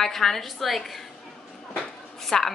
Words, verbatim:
I kind of just like sat